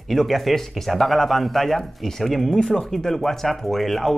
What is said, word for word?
y lo que hace es que se apaga la pantalla y se oye muy flojito el WhatsApp o el audio